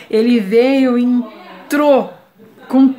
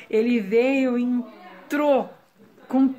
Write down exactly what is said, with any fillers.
Ele veio e entrou com